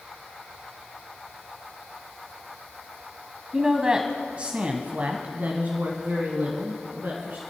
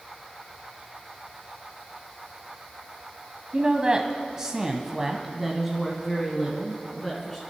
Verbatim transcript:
You know that sand flat that is worth very little, but